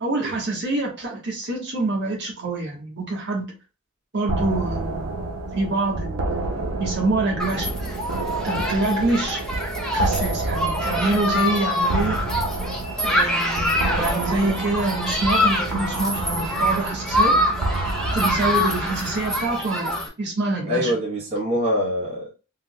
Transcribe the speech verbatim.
او الحساسيه بتاعت السنسور ما بقتش قويه. يعني ممكن حد برضو في بعض بيسموها لجلشه، تلجلش حساس، يعني تعمله زي عمليه يعني زي كده مش نقل مش نقل بعض الحساسيات تزود الحساسيه بتاعته، دي اسمها لجلشه. ايوه اللي بيسموها